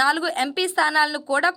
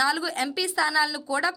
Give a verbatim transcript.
నాలుగు ఎంపీ స్థానాలను కూడా